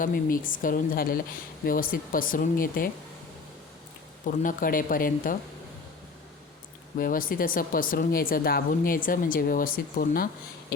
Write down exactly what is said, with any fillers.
मी mix करून झालेलं व्यवस्थित पसरून घेते पूर्ण कडेपर्यंत। व्यवस्थित असं पसरून घ्यायचं, दाबून घ्यायचं, म्हणजे व्यवस्थित पूर्ण